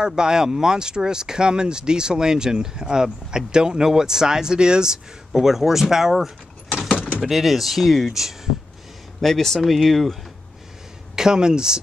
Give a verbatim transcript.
By a monstrous Cummins diesel engine. Uh, I don't know what size it is or what horsepower, but it is huge. Maybe some of you Cummins